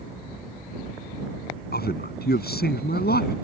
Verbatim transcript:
Oven, you have saved my life.